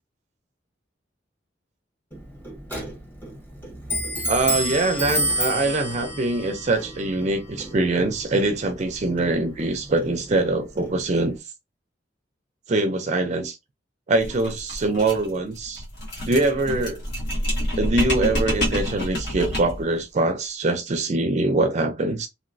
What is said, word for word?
Uh, yeah, land uh, island hopping is such a unique experience. I did something similar in Greece, but instead of focusing on f- famous islands, I chose smaller ones. Do you ever do you ever intentionally skip popular spots just to see what happens?